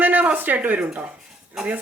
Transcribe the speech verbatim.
തന്നെ റോസ്റ്റ് ആയിട്ട് വരും കേട്ടോ.